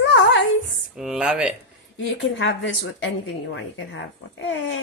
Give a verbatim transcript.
Nice. Love it. You can have this with anything you want. You can have with eggs.